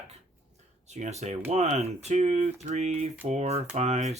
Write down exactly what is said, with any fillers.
So you're going to say one, two, three, four, five,